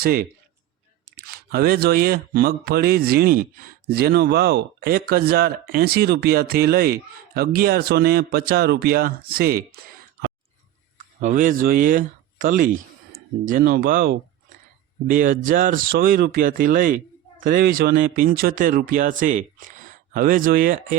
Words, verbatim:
છે। હવે જોઈએ મગફળી ઝીણી, જેનો ભાવ એક હજાર એંસી રૂપિયાથી લઈ અગિયારસો ને પચાસ રૂપિયા છે। હવે જોઈએ તલી, જેનો ભાવ બે હજાર ચોવીસ રૂપિયાથી લઈ ત્રેવીસો ને પંચોતેર રૂપિયા છે। હવે જોઈએ